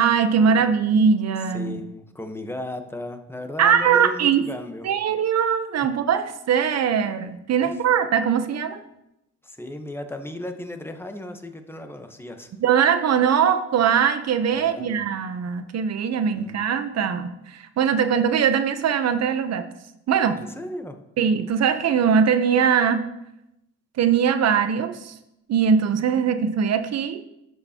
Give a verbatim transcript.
Ay, qué maravilla. Sí, con mi gata. La verdad, no le ¡Ah! vi mucho ¿En cambio. serio? No puede ser. ¿Tienes gata? ¿Cómo se llama? Sí, mi gata Mila tiene tres años, así que tú no la conocías. Yo no la conozco. Ay, qué No. bella. Qué bella, me Mm. encanta. Bueno, te cuento que yo también soy amante de los gatos. ¿En Bueno, serio? sí, tú sabes que mi mamá tenía, tenía varios y entonces desde que estoy aquí